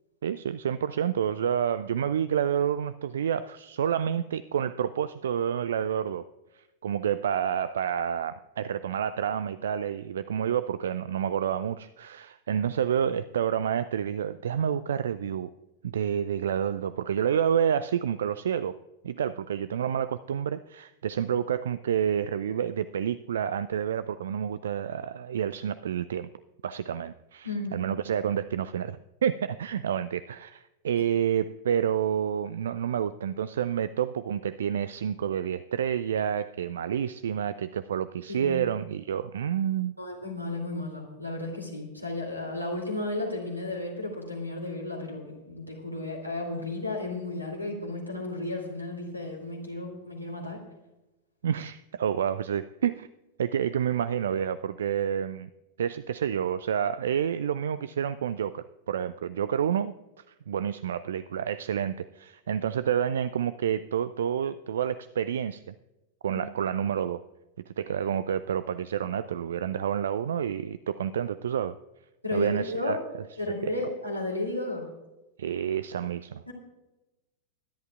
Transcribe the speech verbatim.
Sí, sí, cien por ciento. O sea, yo me vi Gladiador uno estos días solamente con el propósito de verme Gladiador dos. Como que pa- para retomar la trama y tal, y, y ver cómo iba, porque no, no me acordaba mucho. Entonces veo esta obra maestra y dije, déjame buscar review de, de Gladiador dos, porque yo lo iba a ver así, como que lo ciego y tal, porque yo tengo la mala costumbre de siempre buscar como que review de, de película antes de verla, porque a mí no me gusta ah, ir al cine a perder el tiempo, básicamente. Al menos que sea con destino final. No, mentira. Eh, pero no, no me gusta. Entonces me topo con que tiene cinco de diez estrellas, que malísima, que qué fue lo que Sí. hicieron. Y yo, "Mm, No, es muy mala, es muy mala. La verdad es que sí. O sea, ya la, la última vez la terminé de ver, pero por terminar de verla, pero te juro, es, es aburrida, es muy larga y como es tan aburrida, al final dices, me quiero, me quiero matar. oh, wow, sí". Es que, es que me imagino, vieja, porque, mm, qué, sé qué sé yo, o sea, es lo mismo que hicieron con Joker, por ejemplo. Joker uno buenísima la película, excelente. Entonces te dañan como que todo, todo, toda la experiencia con la, con la número dos. Y tú te quedas como que, pero ¿para qué hicieron esto? Lo hubieran dejado en la uno y tú contento, tú sabes. No Pero había Joker necesidad dos, de ¿te hacer refieres tiempo. a la de Lady Gaga? Esa misma.